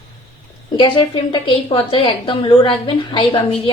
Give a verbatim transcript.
গ্যাসের ফ্লেমটাকে এই পর্যায়ে একদম লো রাখবেন, হাই বা মিডিয়াম